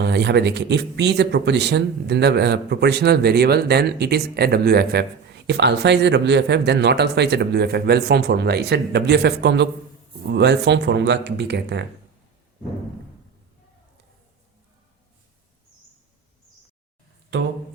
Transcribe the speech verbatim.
यहाँ पे देखिए, if p is a proposition then the uh, propositional variable then it is a W F F. if alpha is a W F F then not alpha is a W F F. well form formula, इसे W F F को हम लोग well form formula भी कहते हैं. तो